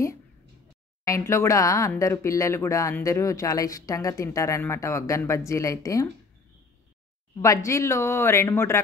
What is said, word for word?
మా ఇంట్లో కూడా అందరూ పిల్లలు కూడా అందరూ చాలా ఇష్టంగా తింటారనమాట ఒగ్గన్ బజ్జీలు అయితే. బజ్జీల్లో రెండు మూడు రకాల